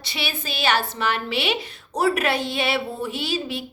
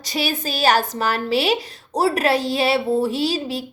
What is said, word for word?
अच्छे से आसमान में उड़ रही है, वो ही भी